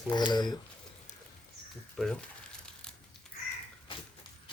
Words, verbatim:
നിലവിൽ ഇപ്പോഴും